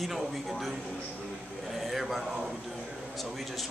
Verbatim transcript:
He know what we can do, and everybody know what we can do. So we just